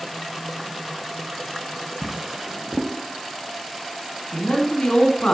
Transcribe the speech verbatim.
Love me, opa!